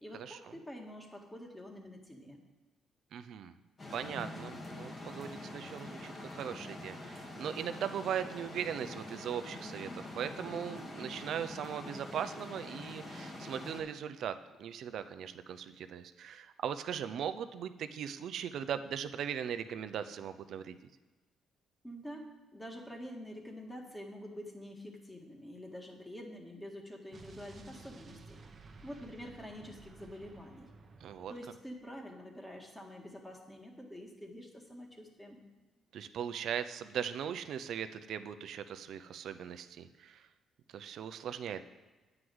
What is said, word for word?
И вот так Хорошо. ты поймешь, подходит ли он именно тебе. Мгм. Понятно. Ну, поговорить с врачом звучит как хорошая идея. Но иногда бывает неуверенность вот из-за общих советов, поэтому начинаю с самого безопасного и смотрю на результат. Не всегда, конечно, консультируюсь. А вот скажи, могут быть такие случаи, когда даже проверенные рекомендации могут навредить? Да, даже проверенные рекомендации могут быть неэффективными или даже вредными без учета индивидуальных особенностей. Вот, например, хронических заболеваний. То Вот есть как. ты правильно выбираешь самые безопасные методы и следишь за самочувствием. То есть, получается, даже научные советы требуют учета своих особенностей. Это все усложняет.